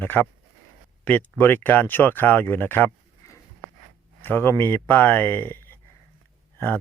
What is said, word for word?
นะครับปิดบริการชั่วคราวอยู่นะครับเขาก็มีป้าย